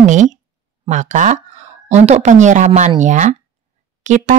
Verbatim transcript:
nih, maka untuk penyiramannya kita